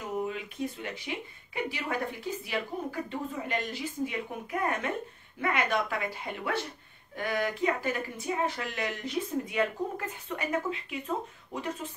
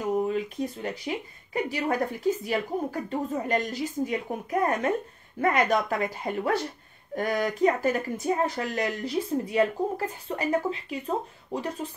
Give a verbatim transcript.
الكيس وداكشي كديروا هذا في الكيس ديالكم وكدوزوا على الجسم ديالكم كامل ما عدا بطبيعه الحال الوجه. آه كيعطي داك الانتعاش للجسم ديالكم وكتحسوا انكم حكيتوا ودرتوا